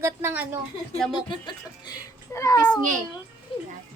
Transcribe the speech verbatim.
Gat ng ano, lamok. Pisngi.